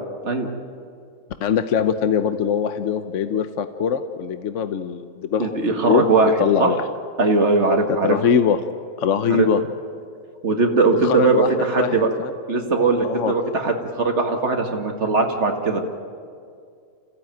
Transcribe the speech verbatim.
ايوه عندك لعبة تانية برضو اللي هو واحد يقف بعيد ويرفع الكورة واللي يجيبها بالدماغ يخرج واحد يطلع. صح ايوه ايوه عارف كانت عارف رهيبة رهيبة عارف. وتبدا وتبدا تخرج بقى يبقى في واحد تحدي واحد بقى، فاهم؟ لسه بقول لك تبدا يبقى اه في تحدي، تخرج احرف واحد عشان ما يطلعكش بعد كده.